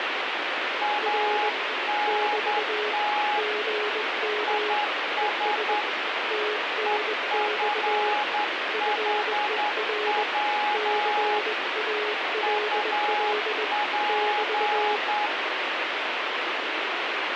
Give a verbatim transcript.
(no speech)